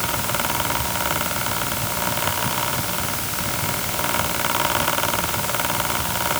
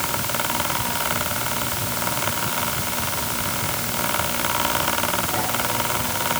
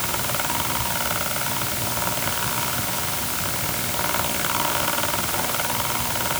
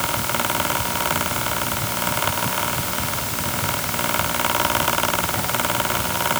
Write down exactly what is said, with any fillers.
(no speech)